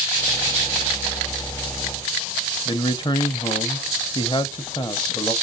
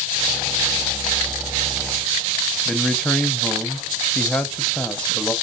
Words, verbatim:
When returning home, she had to pass a locked